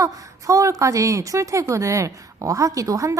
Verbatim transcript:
서울까지 출퇴근을 어, 하기도 한다.